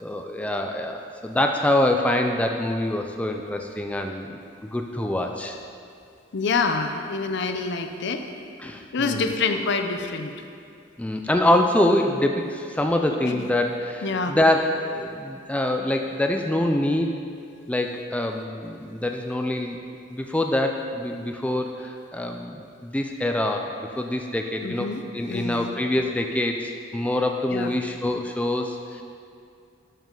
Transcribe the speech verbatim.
So yeah, yeah. So that's how I find that movie was so interesting and good to watch. Yeah, even I liked it. It was Mm. different, quite different. Mm. And also it depicts some other things that Yeah. that uh, like there is no need, like um, there is no only before that be- before um, this era, before this decade, you know, in Mm-hmm. in our Mm-hmm. previous decades, more of the Yeah. movie show, shows